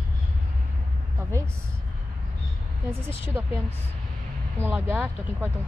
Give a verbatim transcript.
Talvez tenha existido apenas como um lagarto a quem cortam